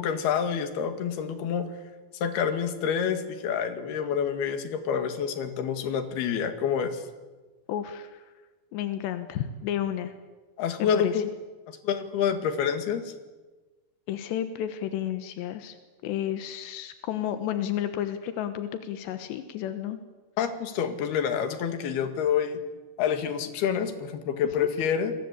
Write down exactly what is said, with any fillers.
cansado y estaba pensando cómo sacar mi estrés. Dije, ay, le voy a llamar a mi amiga Jessica para ver si nos aventamos una trivia. ¿Cómo es? Uf, me encanta. De una, ¿Has me jugado, parece. ¿Has jugado el juego de preferencias? Ese preferencias es como, bueno, si me lo puedes explicar un poquito, quizás sí, quizás no. Ah, justo. Pues mira, haz de cuenta que yo te doy a elegir dos opciones. Por ejemplo, ¿qué prefieres?